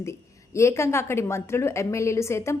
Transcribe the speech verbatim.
ఏకంగా అక్కడి మంత్రులు ఎమ్మెల్యేలు సైతం